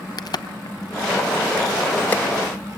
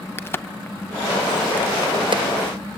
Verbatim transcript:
(no speech)